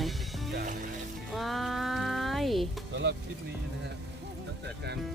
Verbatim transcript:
ว้ายสำหรับคลิปนี้นะฮะตั้งแต่การ